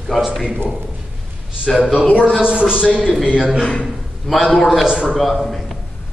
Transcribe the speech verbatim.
God's people, said, "The Lord has forsaken me, and my Lord has forgotten me."